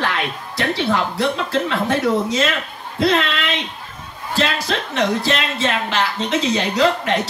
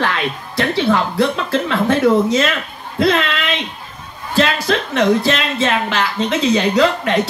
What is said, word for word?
lại, tránh trường hợp gớt mắt kính mà không thấy đường nha. Thứ hai, trang sức nữ trang vàng bạc những cái gì vậy gớt để